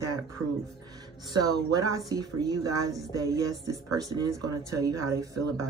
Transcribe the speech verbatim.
that proof. So what I see for you guys is that, yes, this person is going to tell you how they feel about